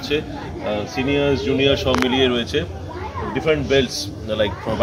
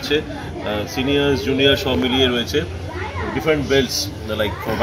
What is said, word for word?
seniors junior সব মিলিয়ে রয়েছে ডিফারেন্ট বেল্টস লাইক